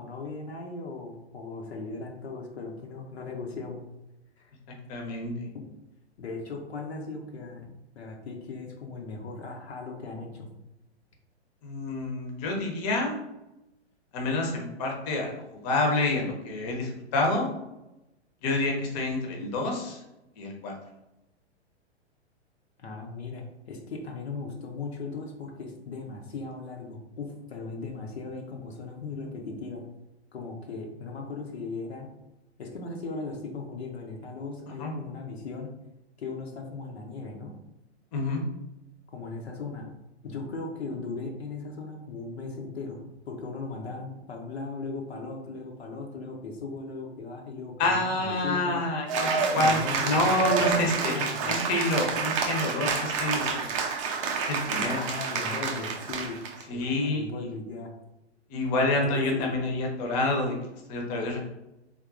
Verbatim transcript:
no vive nadie o, o se liberan todos, pero aquí no, no negociamos. Exactamente. De hecho, ¿cuál ha sido que para ti que es como el mejor ajá que han hecho? Mm, yo diría, al menos en parte a lo jugable y a lo que he disfrutado, yo diría que estoy entre el dos y el cuatro. Ah, mira, es que a mí no me gustó mucho el dos porque es demasiado largo. Uf, pero es demasiado y como zona muy repetitiva. Como que no me acuerdo si era. Es que no sé si ahora lo estoy confundiendo. En el Halo dos hay Ajá. como una misión que uno está como en la nieve, ¿no? Ujú. Como en esa zona. Yo creo que duré en esa zona como un mes entero, porque a uno lo mandaban para un lado, luego para el otro, luego para el otro, luego que subo, luego que baje, luego que me, que me siga. Ah, ya, cuál. No, no es este. Es Halo, es Halo dos, es Halo, es el primero. Ah, el Rebel, sí, el Rebel Sí, Volume, ya. igual ando yo también ahí atorado de que estoy otra vez